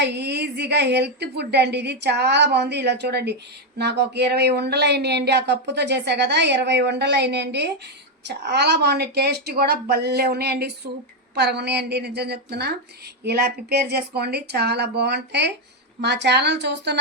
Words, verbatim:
ఈజీగా health food అండి, ఇది చాలా బాగుంది. ఇలా చూడండి, నాకు ఒక ఇరవై ఉండలు అయినాయండి, ఆ కప్పుతో చేసా కదా, ఇరవై ఉండలు అయినాయండి. చాలా బాగున్నాయి, టేస్ట్ కూడా భలే ఉన్నాయండి, సూపర్గా ఉన్నాయండి, నిజం చెప్తున్నా. ఇలా ప్రిపేర్ చేసుకోండి, చాలా బాగుంటాయి. మా ఛానల్ చూస్తున్న